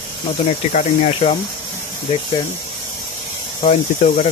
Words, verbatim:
নতুন একটি কাটিং নিয়ে আসলাম। দেখছেন ছয় ইঞ্চি চৌকাঠের